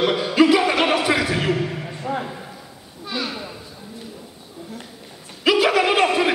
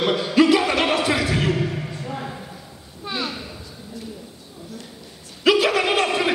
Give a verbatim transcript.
You got another spirit in you. You got another spirit.